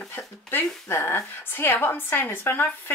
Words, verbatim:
Put the boot there. So yeah, what I'm saying is when I